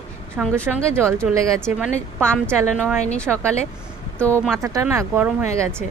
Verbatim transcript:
সঙ্গে সঙ্গে জল চলে গেছে, মানে পাম্প চালানো হয়নি সকালে, তো মাথাটা না গরম হয়ে গেছে।